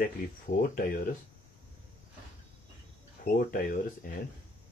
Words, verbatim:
exactly four tires, four tires and